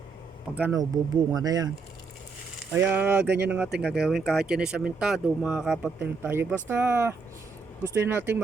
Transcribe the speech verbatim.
pag ano, bubunga na yan. Kaya ganyan ang ating gagawin kahit yan ay samintado, makakapagtanim tayo. Basta gusto natin